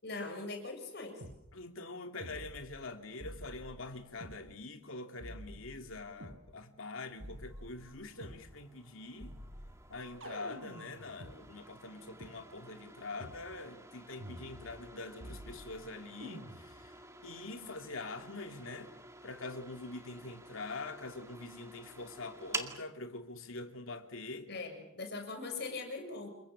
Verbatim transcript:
Não, não tem condições. Então eu pegaria minha geladeira, faria uma barricada ali, colocaria mesa, armário, qualquer coisa, justamente para impedir a entrada, né? Na, no apartamento só tem uma porta de entrada, tentar impedir a entrada das outras pessoas ali e fazer armas, né? Para caso algum zumbi tente entrar, caso algum vizinho tente forçar a porta, para que eu consiga combater. É, dessa forma seria bem bom.